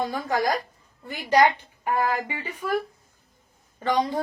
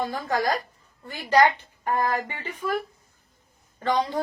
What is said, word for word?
Chandan colour with that beautiful Rongdhonu